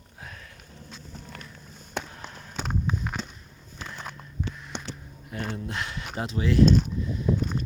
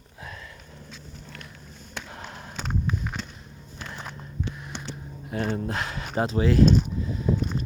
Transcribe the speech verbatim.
And that way